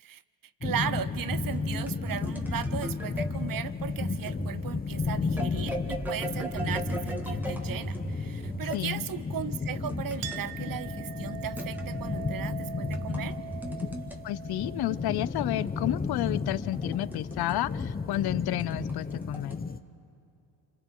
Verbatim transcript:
Claro, tiene sentido esperar un rato después de comer porque así el cuerpo empieza a digerir y puedes entrenarse a sentirte llena. Pero Sí. ¿quieres un consejo para evitar que la digestión te afecte cuando entrenas después de comer? Pues sí, me gustaría saber cómo puedo evitar sentirme pesada cuando entreno después de comer.